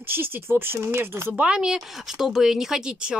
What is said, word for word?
чистить, в общем, между зубами, чтобы не ходить